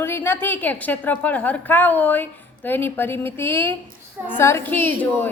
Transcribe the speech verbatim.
જરૂરી નથી કે ક્ષેત્રફળ હરખા હોય, તો એની પરિમિતિ સરખી જ હોય।